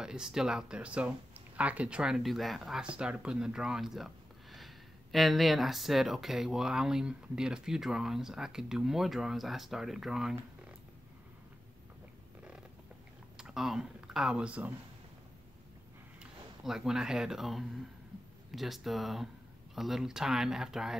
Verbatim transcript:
is still out there. So I could try to do that. I started putting the drawings up. And then I said, okay, well, I only did a few drawings. I could do more drawings. I started drawing. Um, I was, um, like when I had um, just a, a little time after I had